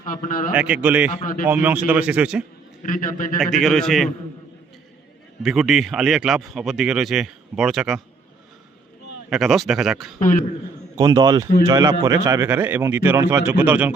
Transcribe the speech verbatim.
এক এক গোলে অমীমাংসিতভাবে শেষ হয়েছে। একদিকে রয়েছে ভিকুটি আলিয়া ক্লাব, অপরদিকে রয়েছে বড় চাকা একাদশ। দেখা যাক কোন দল জয়লাভ করে ট্রাইব্রেকারে এবং দ্বিতীয় রাউন্ড খেলার যোগ্যতা অর্জন